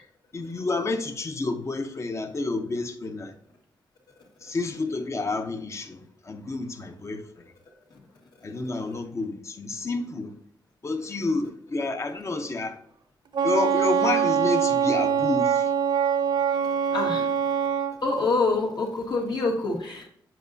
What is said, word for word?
If you are meant to choose your boyfriend and tell your best friend that since both of you are having issue, I'm going with my boyfriend. I don't know, I will not go with you. Simple. But you, you are, I don't know, say, ah, your your man is meant to be above. Ah, oh, oh, Okoko Bioko.